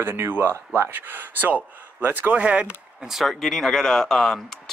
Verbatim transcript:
for the new uh, latch. So let's go ahead and start getting, I got a um,